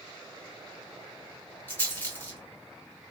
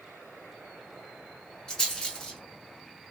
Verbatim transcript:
(no speech)